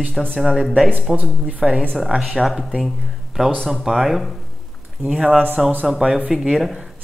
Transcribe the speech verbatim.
distanciando ali dez pontos de diferença a Chape tem para o Sampaio. Em relação ao Sampaio Figueira,